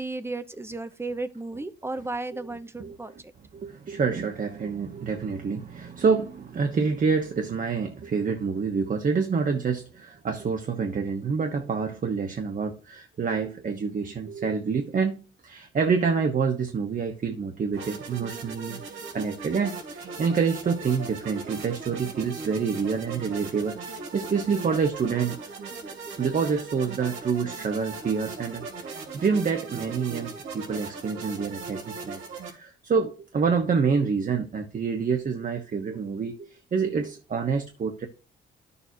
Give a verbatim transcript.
Three Idiots is your favorite movie or why the one should watch it? Sure, sure, defin- definitely. So, uh, Three Idiots is my favorite movie because it is not a just a source of entertainment but a powerful lesson about life, education, self belief, and every time I watch this movie, I feel motivated, emotionally connected, and encouraged to think differently. The story feels very real and relatable, especially for the student because it shows the true struggle, fears, and dream that many young people experience in their academic life. So one of the main reason uh, Three Idiots is my favorite movie is its honest portrait